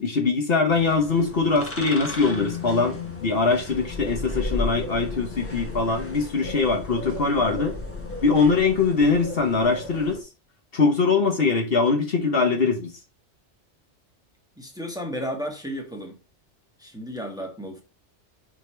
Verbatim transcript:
İşte bilgisayardan yazdığımız kodu Raspberry'e nasıl yollarız falan diye araştırdık. İşte S S H'ından I iki C P falan bir sürü şey var, protokol vardı. Bir onları en kötü deneriz, seninle araştırırız. Çok zor olmasa gerek ya, onu bir şekilde hallederiz biz. İstiyorsan beraber şey yapalım. Şimdi geldi aklıma.